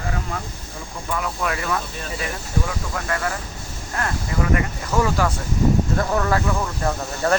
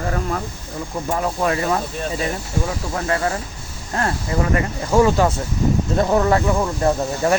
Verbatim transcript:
মাল এগুলো খুব ভালো কোয়ালিটির মাল। এই দেখেন এগুলো টু পয়েন্ট ড্রাইভারের, হ্যাঁ এগুলো দেখেন হলুদ আছে, যেটা হলুদ লাগলে হলুদ দেওয়া যাবে। যাদের